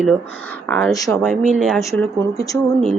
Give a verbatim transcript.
আর সবাই মিলে আসলে কোনো কিছু নিলে